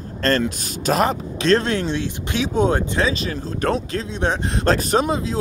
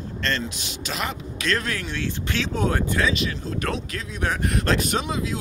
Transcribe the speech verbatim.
and stop giving these people attention who don't give you that. Like, some of you